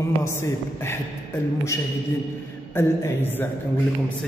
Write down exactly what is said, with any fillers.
نصيب احد المشاهدين الاعزاء كنقول لكم